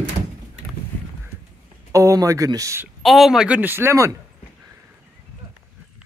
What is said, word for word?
Oh my goodness. Oh my goodness, lemon.